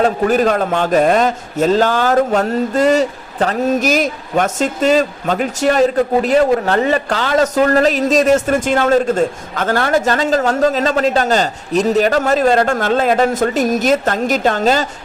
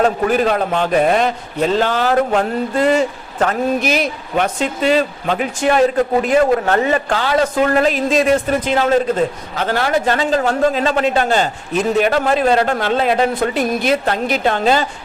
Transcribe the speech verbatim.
குளிர்காலமாக எல்லாரும் வந்து தங்கி வசித்து மகிழ்ச்சியா இருக்கக்கூடிய ஒரு நல்ல கால சூழ்நிலை இந்திய தேசத்திலும் சீனாவில் இருக்குது. அதனால ஜனங்கள் வந்தவங்க என்ன பண்ணிட்டாங்க, இந்த இடம் மாதிரி வேற இடம் நல்ல இடம்னு சொல்லிட்டு இங்கேயே தங்கிட்டாங்க.